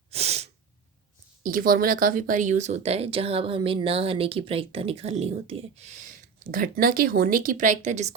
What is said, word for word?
ये फॉर्मूला काफ़ी बार यूज़ होता है जहाँ अब हमें ना आने की प्रायिकता निकालनी होती है। घटना के होने की प्रायिकता जिसको